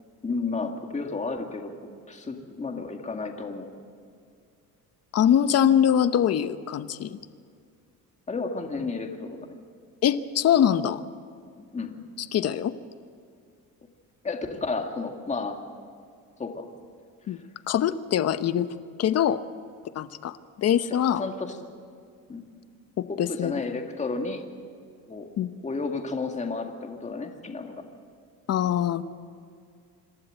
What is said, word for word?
うん、まあ、ポップ要素はあるけど、ポップスまではいかないと思う。あのジャンルはどういう感じ？あれは完全にエレクトロだね。え、そうなんだ。好うん。きだよ。え、だから、その、まあ、そうか。うん。かぶってはいるけど、って感じか。ベースちゃんはとし、うん、ポッポップじゃないエプス。レクトロにこうん。う及ぶ可能性もあるってことだね、好きなのが。ああ、